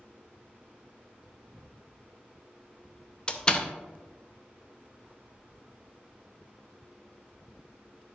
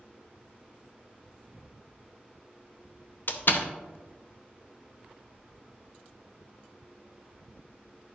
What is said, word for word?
(no speech)